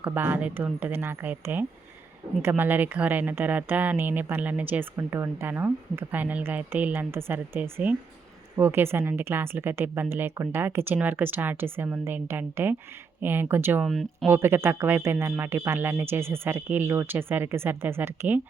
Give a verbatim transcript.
ఒక బాధ అయితే ఉంటుంది నాకైతే. ఇంకా మళ్ళీ రికవర్ అయిన తర్వాత నేనే పనులన్నీ చేసుకుంటూ ఉంటాను. ఇంకా ఫైనల్గా అయితే ఇల్లంతా సరిచేసి ఓకేసానండి. క్లాసులకి అయితే ఇబ్బంది లేకుండా. కిచెన్ వర్క్ స్టార్ట్ చేసే ముందు ఏంటంటే కొంచెం ఓపిక తక్కువైపోయింది అనమాట. ఈ పనులన్నీ చేసేసరికి, ఇల్లు ఊడ్చేసరికి, సర్దేసరికి